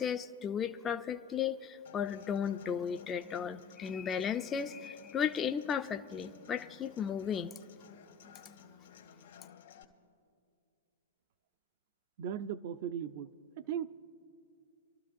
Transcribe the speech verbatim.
says do it perfectly or don't do it at all. And balance says do it imperfectly but keep moving. That's the perfectly put. I think